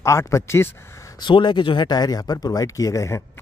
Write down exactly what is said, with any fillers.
आठ पच्चीस सोलह के जो है टायर यहाँ पर प्रोवाइड किए गए हैं।